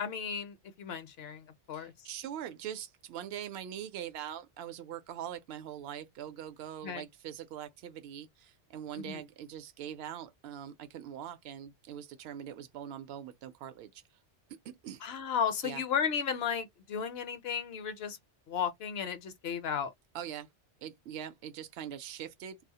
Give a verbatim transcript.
I mean, if you mind sharing, of course. Sure. Just one day my knee gave out. I was a workaholic my whole life. Go, go, go, Okay. liked physical activity. And one day I, Mhm. g- it just gave out. Um, I couldn't walk and it was determined it was bone on bone with no cartilage. Wow, so Yeah. you weren't even, like, doing anything, you were just walking and it just gave out. Oh yeah. It yeah, it just kind of shifted